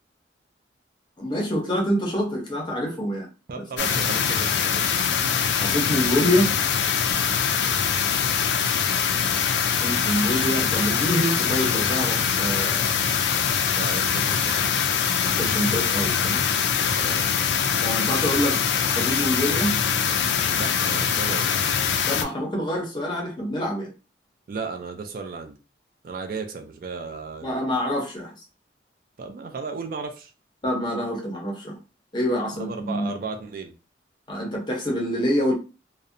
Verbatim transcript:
ماشي، وطلعت انت شاطر، طلعت عارفهم يعني. طب بس خلاص يبقى لسه جاي. حطيت منغوليا. منغوليا. طب اديني هيك طيب لو تعرف. سكندات خالص يعني. ما ينفعش اقول لك خليج منغوليا. لا خلاص خلاص. طب ما احنا ممكن نغير السؤال عادي، احنا بنلعب يعني. لا انا ده السؤال اللي عندي. انا جاي اكسب مش جاي أ- ما ما اعرفش يا حسن. طب ما خلاص اقول ما اعرفش. طب ما انا قلت ما اعرفش. ايه بقى يا طب عسل؟ أربعة أربعة اتنين. انت بتحسب اللي ليا